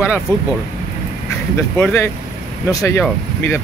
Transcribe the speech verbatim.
Para el fútbol. Después de, no sé yo, mi deporte.